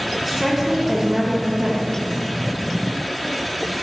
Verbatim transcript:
It strikes me as rather pathetic.